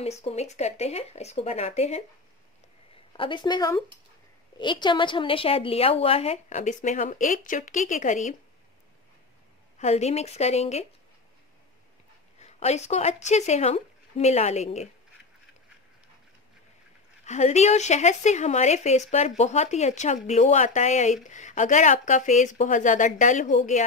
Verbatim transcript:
हम इसको मिक्स करते हैं, इसको बनाते हैं। अब इसमें हम एक चम्मच हमने शहद लिया हुआ है। अब इसमें हम एक चुटकी के करीब हल्दी मिक्स करेंगे और इसको अच्छे से हम मिला लेंगे। हल्दी और शहद से हमारे फेस पर बहुत ही अच्छा ग्लो आता है। अगर आपका फेस बहुत ज़्यादा डल हो गया